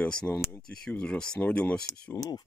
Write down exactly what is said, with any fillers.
Основной антифьюз уже наводил на всю силу. Ну,